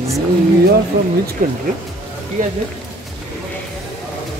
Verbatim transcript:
You are from which country? Yes, sir.